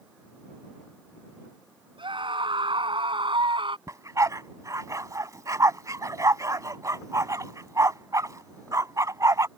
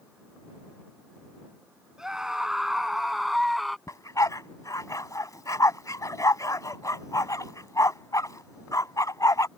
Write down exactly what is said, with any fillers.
(no speech)